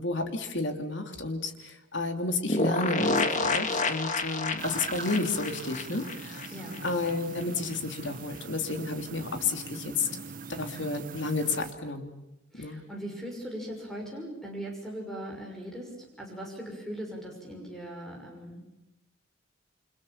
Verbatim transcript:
Wo habe ich Fehler gemacht und, äh, wo muss ich lernen auch und, ähm, was ist bei mir nicht so richtig, ne? Ja. Ähm, damit sich das nicht wiederholt. Und deswegen habe ich mir auch absichtlich jetzt dafür lange Zeit genommen, ne? Und wie fühlst du dich jetzt heute, wenn du jetzt darüber, äh, redest? Also, was für Gefühle sind das, die in dir, ähm